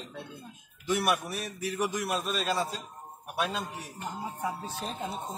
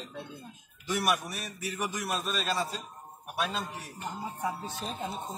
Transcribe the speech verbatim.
দুই মাস উনি দীর্ঘ দুই মাস ধরে এখানে আছে। আপনার নাম কি? মোহাম্মদ সাব্বির শেখ। আমি